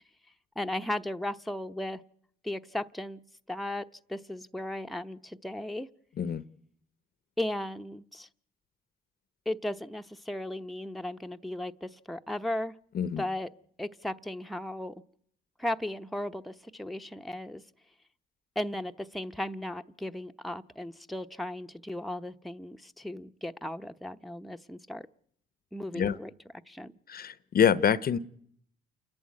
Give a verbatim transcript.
And I had to wrestle with the acceptance that this is where I am today. Mhm. And it doesn't necessarily mean that I'm gonna be like this forever, Mhm. but accepting how crappy and horrible this situation is, and then at the same time not giving up and still trying to do all the things to get out of that illness and start moving in Yeah. the right direction. Yeah, back in